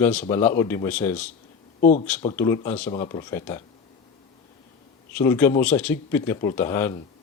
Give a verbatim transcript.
sa balaod ni Moises ug sa pagtulun-an sa mga propeta. Sulod ka mo sa sigpit nga pultahan